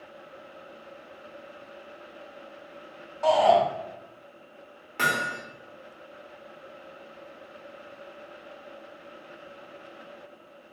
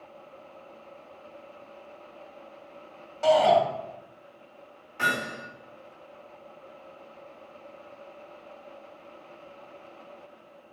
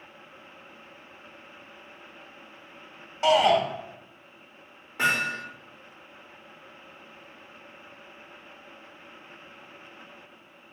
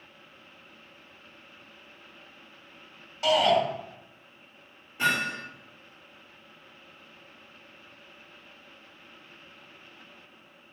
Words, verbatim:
(no speech)